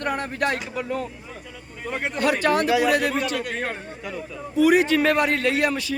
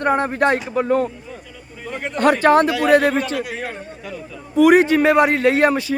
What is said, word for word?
ਰਾਣਾ ਵਿਧਾਇਕ ਵੱਲੋਂ ਹਰਚੰਦਪੁਰੇ ਦੇ ਵਿੱਚ ਪੂਰੀ ਜ਼ਿੰਮੇਵਾਰੀ ਲਈ ਹੈ। ਮਸ਼ੀਨ